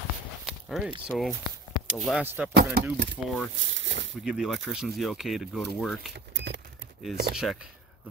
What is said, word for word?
Alright, so the last step we're going to do before we give the electricians the okay to go to work is check the